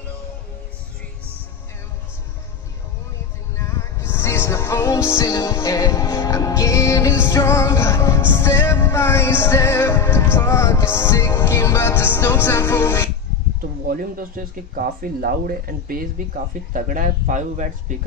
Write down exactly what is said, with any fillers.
Home silhouette, I'm getting stronger, step by step. The clock is ticking, but there's no time for me. तो volume दोस्तों इसके काफ़ी loud है and base भी काफ़ी तगड़ा है। Five VAT speaker